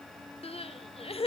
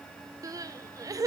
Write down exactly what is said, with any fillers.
(no speech)